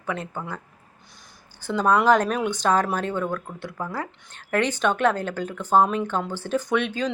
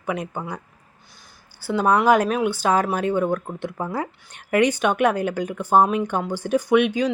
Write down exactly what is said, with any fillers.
பண்ணியிருப்பாங்க. ஸோ இந்த மாங்காலையுமே உங்களுக்கு ஸ்டார் மாதிரி ஒரு ஒர்க் கொடுத்துருப்பாங்க. ரெடி ஸ்டாக்கில் அவைலபிள் இருக்குது. Farming composite full view